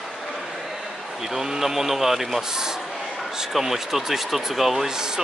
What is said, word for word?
いろんなものがあります。しかも一つ一つが美味しそう。